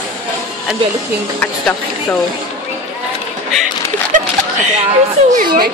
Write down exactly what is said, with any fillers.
and we're looking at stuff, so check it out.